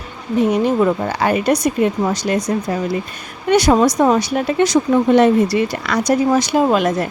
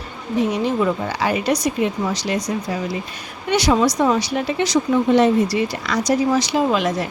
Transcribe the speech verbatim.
ভেঙে নিয়ে গুঁড়ো করা। আর এটা সিক্রেট মশলা এস এম ফ্যামিলি, মানে সমস্ত মশলাটাকে শুকনো খোলায় ভেজে, এটা আচারি মশলাও বলা যায়।